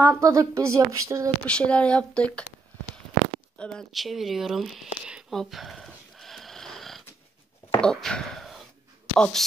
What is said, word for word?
Atladık biz, yapıştırdık, bir şeyler yaptık. Ben çeviriyorum. Hop. Hop. Ops.